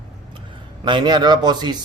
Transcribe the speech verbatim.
Nah, ini adalah posisi